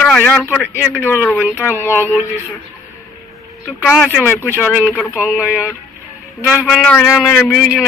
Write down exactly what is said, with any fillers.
मेरा यार पर एक डॉलर बनता है मामूली से, तो कहाँ से मैं कुछ अर्न कर पाऊंगा यार। दस पंद्रह हजार मेरे व्यूज